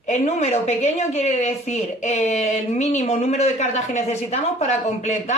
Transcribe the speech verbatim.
El número pequeño quiere decir el mínimo número de cartas que necesitamos para completar